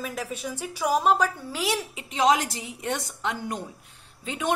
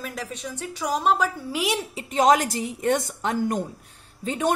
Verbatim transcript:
deficiency trauma, but main etiology is unknown. We don't